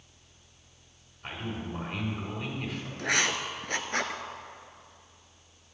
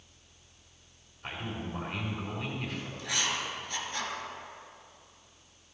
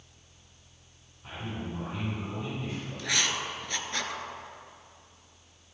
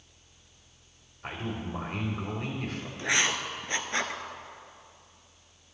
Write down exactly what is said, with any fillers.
Are you mind blowing if